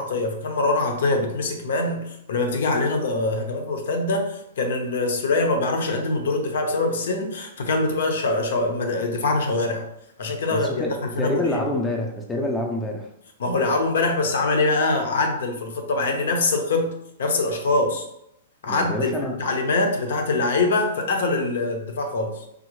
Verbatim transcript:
عطيه، فكان مروان عطيه بيتمسك مان، ولما بتيجي علينا هجمات مرتده كان السوليه ما بيعرفش يقدم الدور الدفاعي بسبب السن، فكان بتبقى شو... شو... دفاعنا شوارع، عشان كده بس هو ت- دخل فينا تقريبا لعبه جولين. امبارح، بس تقريبا لعبه امبارح. ما هو لعبه امبارح بس عمل ايه بقى؟ عدل في الخطه، مع ان نفس الخطه نفس الاشخاص، يا عدل باشا في انا التعليمات بتاعت اللعيبه فقفل الدفاع خالص.